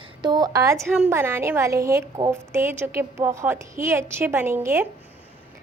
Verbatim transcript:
तो आज हम बनाने वाले हैं कोफ्ते जो कि बहुत ही अच्छे बनेंगे।